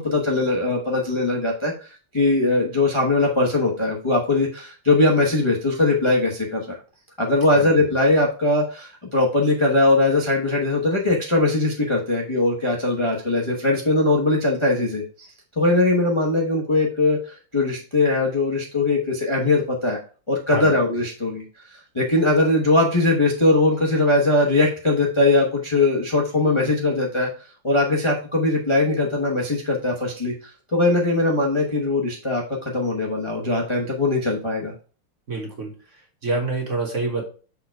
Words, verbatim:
पता चलने ल अ, पता चलने लग जाता है कि अ, जो सामने वाला पर्सन होता है, वो आपको रि जो भी आप मैसेज भेजते हो, उसका रिप्लाई कैसे कर रहा है। अगर वो एज़ अ रिप्लाई आपका प्रॉपर्ली कर रहा है और as a side by side जैसे होता है ना कि एक्स्ट्रा मैसेजेस भी करते हैं कि और क्या चल रहा है आजकल, ऐसे फ्रेंड्स में तो नॉर्मली चलता है चीज़ें। तो कहीं न कहीं मेरा मानना है कि उनको एक जो रिश्ते हैं, जो रिश्तों की एक जैसे अहमियत पता है और हाँ कदर है जी। उन रिश्तों की। लेकिन अगर जो आप चीज़ें भेजते हो और वो उनका सिर्फ ऐज़ अ रिएक्ट कर देता है या कुछ शॉर्ट फॉर्म में मैसेज कर देता है और आगे से आपको कभी रिप्लाई नहीं करता, ना मैसेज करता है फर्स्टली, तो कहीं न कहीं मेरा मानना है कि वो रिश्ता आपका खत्म होने वाला है और ज़्यादा टाइम तक वो नहीं चल पाएगा। बिल्कुल। जी, आपने ये थोड़ा सही बत